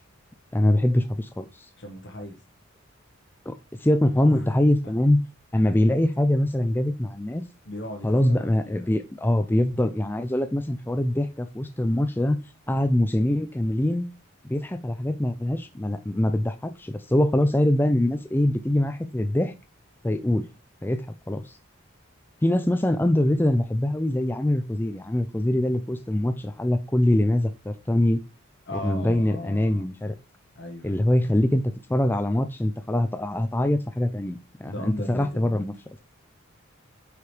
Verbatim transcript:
انا ما بحبش حفيظ خالص. عشان متحيز. سيبك من حوار متحيز كمان، اما بيلاقي حاجه مثلا جابت مع الناس بيقعد خلاص بقى يتكلم ما فيها. بي... اه بيفضل يعني. عايز اقول لك مثلا حوار الضحكه في وسط الماتش ده، قعد موسمين كاملين بيضحك على حاجات ما لهاش ما, ما بتضحكش، بس هو خلاص عارف بقى ان الناس ايه بتيجي معاه حته الضحك، فيقول فيضحك خلاص. في ناس مثلا اندر ريتد انا بحبها قوي زي عامر الخزيري. عامر الخزيري ده اللي في وسط الماتش راح قال لك كل لماذا اخترتني من بين اه. الانامي مش عارف، ايوه اللي هو ايوه. يخليك انت تتفرج على ماتش انت خلاص هت- هتعيط في حاجه تانية، ده يعني انت اندر سرحت ريتد بره فعلا. الماتش اصلا.